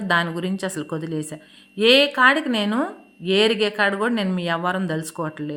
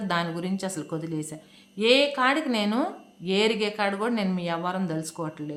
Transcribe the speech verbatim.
దాని గురించి అసలు వదిలేసా. ఏ కాడికి నేను ఏరిగే కాడ కూడా నేను మీ వ్యవహారం తెలుసుకోవట్లేదు.